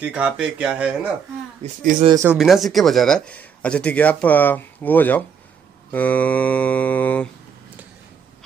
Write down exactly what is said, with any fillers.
कि कहाँ पे क्या है, है ना। हाँ। इस इस वजह से वो बिना सिक्के बजा रहा है। अच्छा ठीक है, आप वो हो जाओ,